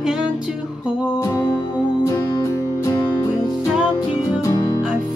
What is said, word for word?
hand to hold. Without you